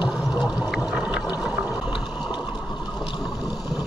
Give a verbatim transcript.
(no speech)